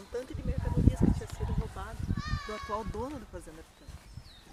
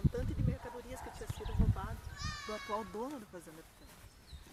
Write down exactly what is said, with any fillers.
O tanto de mercadorias que tinha sido roubado do atual dono da fazenda Pitanga.